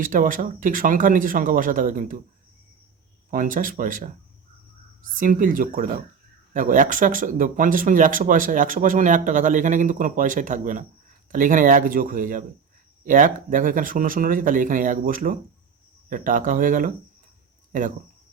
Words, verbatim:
তিরিশটা বসাও, ঠিক সংখ্যার নিচে সংখ্যা বসাতে হবে কিন্তু, পঞ্চাশ পয়সা। সিম্পল যোগ করে দাও। দেখো একশো একশো পঞ্চাশ পঞ্চাশ একশো পয়সা, একশো পয়সা মানে এক টাকা, তাহলে এখানে কিন্তু কোনো পয়সাই থাকবে না, তাহলে এখানে এক যোগ হয়ে যাবে। এক, দেখো এখানে শূন্য শূন্য রয়েছে, তাহলে এখানে এক বসলো, এটা টাকা হয়ে গেল। এ দেখো